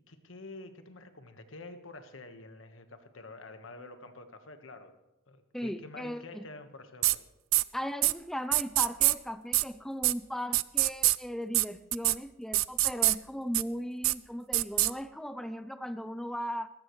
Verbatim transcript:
¿Qué, qué, qué tú me recomiendas? ¿Qué hay por hacer ahí en el eje cafetero? Además de ver los campos de café, claro. Eh, ¿Qué, qué Sí, más hay, qué hay eh, que por hacer por ahí? hay algo que se llama el Parque del Café, que es como un parque eh, de diversiones, ¿cierto? Pero es como muy, ¿cómo te digo? No es como, por ejemplo, cuando uno va